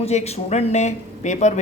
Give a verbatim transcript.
मुझे एक स्टूडेंट ने पेपर